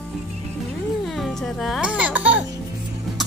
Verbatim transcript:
Hmm, sarap.